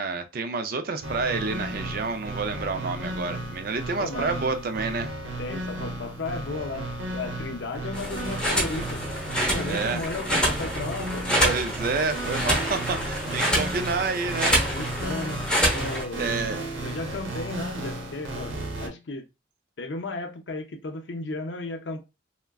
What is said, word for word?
Ah, tem umas outras praias ali na região, não vou lembrar o nome agora. Ali tem umas praias boas também, né? Tem, só uma praia boa lá. A Trindade é uma das mais favoritas. É. Pois é, tem que combinar aí, né? É. Eu já campei, né? Acho que teve uma época aí que todo fim de ano eu ia acampar.